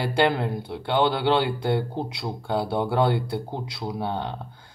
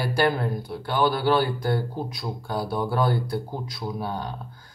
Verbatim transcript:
temeljito je kao da gradite kuću kada gradite kuću na